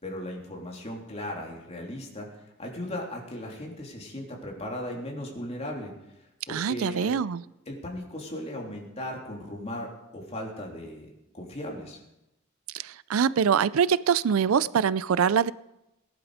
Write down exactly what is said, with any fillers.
pero la información clara y realista ayuda a que la gente se sienta preparada y menos vulnerable, Ah, ya porque veo. el, el pánico suele aumentar con rumor o falta de confiables. Ah, pero ¿hay proyectos nuevos para mejorar la